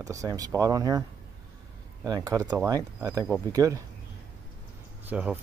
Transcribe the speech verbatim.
at the same spot on here, and then cut it to length. I think we'll be good. So hopefully